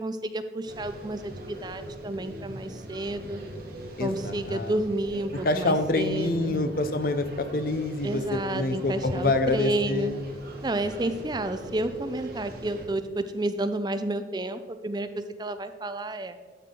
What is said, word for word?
consiga puxar algumas atividades também para mais cedo, consiga Exato. dormir um pouco mais Encaixar um cedo. treininho, que a sua mãe vai ficar feliz e você Exato, também, seu corpo encaixar o vai treino. agradecer. Não, é essencial. Se eu comentar que eu tô, tipo, otimizando mais meu tempo, a primeira coisa que ela vai falar é